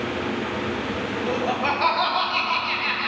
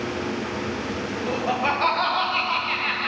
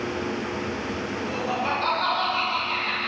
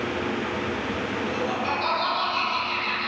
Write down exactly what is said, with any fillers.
(no speech)